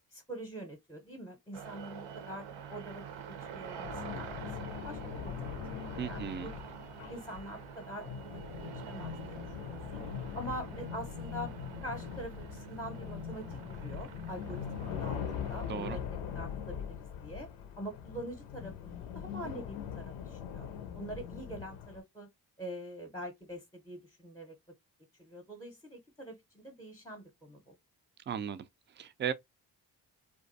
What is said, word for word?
Psikoloji yönetiyor, değil mi? İnsanların bu kadar orada vakit geçiriyor olmasının arkasında başka bir matematik var. Hı Yani hı. bu insanlar bu kadar vakit geçiremez diye düşünüyorsun ama be aslında karşı taraf açısından bir matematik kuruyor algoritma adı altında. Doğru. Bunları ne kadar tutabiliriz diye ama kullanıcı tarafında daha manevi bir taraf işliyor. Onlara iyi gelen tarafı, eee, belki beslediği düşünülerek vakit geçiriyor. Dolayısıyla iki taraf için de değişen bir konu bu. Anladım. Eee